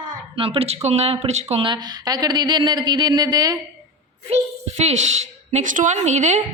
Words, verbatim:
நான் பிடிச்சிக்கோங்க பிடிச்சிக்கோங்க. அதுக்கடுத்து இது என்ன இருக்குது? இது என்னது? ஃபிஷ். நெக்ஸ்ட் ஒன் இது